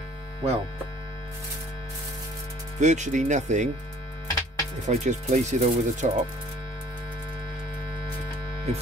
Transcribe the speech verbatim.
well, virtually nothing if I just place it over the top.